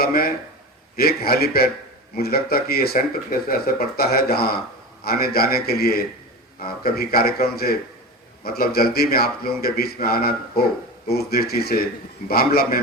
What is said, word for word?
में एक हेलीपैड, मुझे लगता कि ये सेंटर ऐसा पड़ता है जहां आने जाने के लिए आ, कभी कार्यक्रम से मतलब जल्दी में आप लोगों के बीच में आना हो तो उस दृष्टि से भामला में